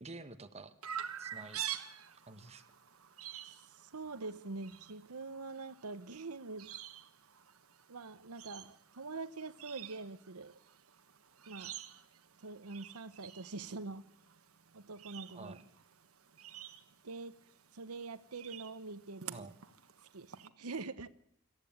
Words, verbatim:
ゲームとかしない感じですか？そうですね、自分はなんかゲーム、まあなんか友達がすごいゲームする、まあとあのさんさい年下の男の子が、はい、でそれやってるのを見てるの好きでしたね